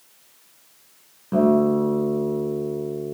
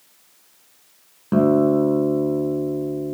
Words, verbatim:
(no speech)